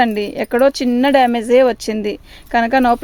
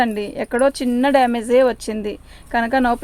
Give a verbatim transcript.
అండి ఎక్కడో చిన్న డ్యామేజే వచ్చింది కనుక నో